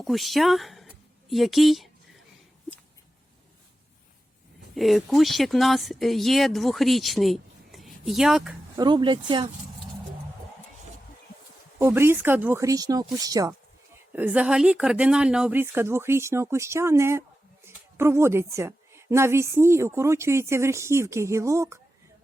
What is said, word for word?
куща, який кущик у нас є двохрічний. Як робляться обрізка двохрічного куща? Взагалі кардинальна обрізка двохрічного куща не проводиться. Навесні укорочуються верхівки гілок,